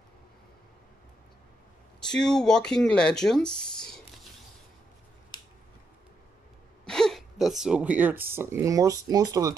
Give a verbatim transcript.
Two walking legends. That's so weird. So most most of the